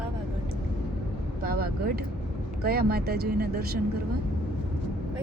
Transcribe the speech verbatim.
પાવાગઢ પાવાગઢ કયા માતાજીના દર્શન કરવા?